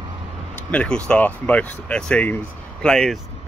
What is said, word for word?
medical staff from both teams, players